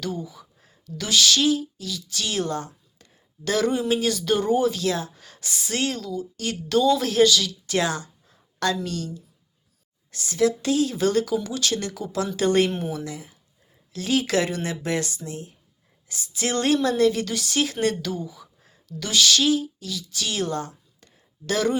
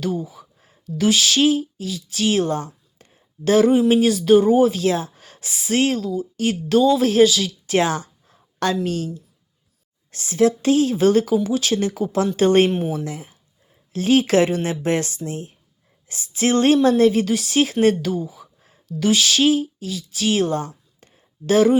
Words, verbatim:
дух, душі й тіла. Даруй мені здоров'я, силу і довге життя. Амінь. Святий великомученику Пантелеймоне, лікарю небесний, зціли мене від усіх недуг, душі й тіла. Даруй